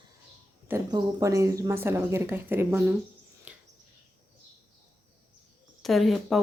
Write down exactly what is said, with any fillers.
तर बघू पनीर मसाला वगैरे काहीतरी बनवू. तर हे पाव